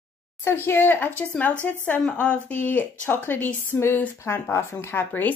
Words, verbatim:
So here I've just melted some of the chocolatey smooth Plant Bar from Cadbury's.